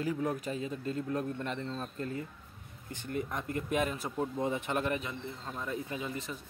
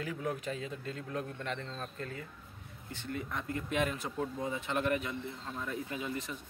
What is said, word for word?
Daily blog चाहिए तो daily blog भी बना देंगे हम आपके लिए। इसलिए आप ही के प्यार एंड सपोर्ट बहुत अच्छा लग रहा है। जल्दी हमारा इतना जल्दी से